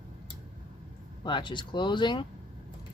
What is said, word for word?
Latch is closing.